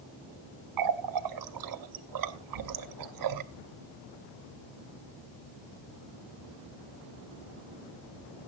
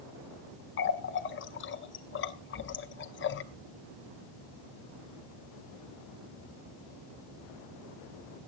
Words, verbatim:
(no speech)